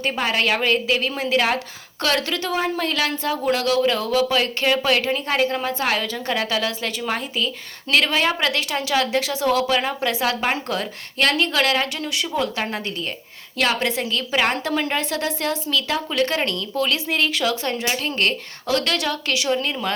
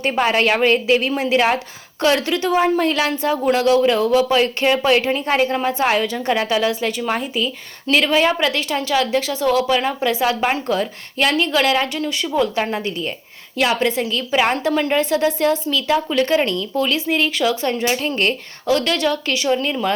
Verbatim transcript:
ते बारा या वेळेत देवी मंदिरात कर्तृत्ववान महिलांचा गुणगौरव व खेळ पैठणी कार्यक्रमाचं आयोजन करण्यात आलं असल्याची माहिती निर्भया प्रतिष्ठानच्या अध्यक्ष सौ अपर्णा प्रसाद बाणकर यांनी गणराज्य न्यूजशी बोलताना दिली आहे। या प्रसंगी प्रांत मंडळ सदस्य स्मिता कुलकर्णी, पोलीस निरीक्षक संजय ठेंगे, उद्योजक किशोर निर्मळ,